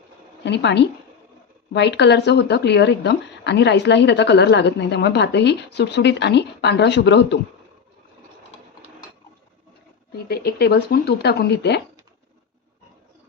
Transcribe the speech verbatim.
आणि पाणी व्हाईट कलरचं होतं, क्लिअर एकदम, आणि राईसलाही त्याचा कलर लागत नाही, त्यामुळे भातही सुटसुटीत आणि पांढरा शुभ्र होतो. इथे एक टेबलस्पून तूप टाकून घेते.